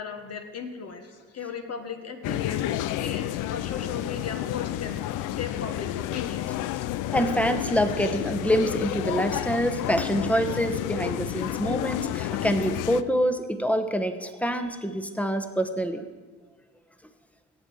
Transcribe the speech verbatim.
of their influence. Every public affiliate, speech, or social media post can shape public opinion. And fans love getting a glimpse into the lifestyles, fashion choices, behind the scenes moments, candid photos. It all connects fans to the stars personally.